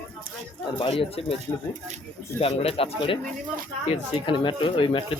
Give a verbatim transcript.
আর বাড়ি হচ্ছে মেদিনীপুর, ব্যাঙ্গালোরে কাজ করে, ঠিক আছে। সেইখানে মেট্রো, ওই মেট্রো